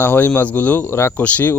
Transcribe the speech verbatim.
না হয় মাছগুলো রাক্ষসী